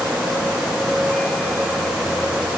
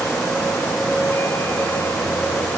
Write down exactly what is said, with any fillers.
(no speech)